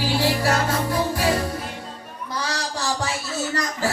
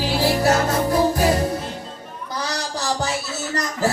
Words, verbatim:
Hindi ka magkumpin, mapapainak.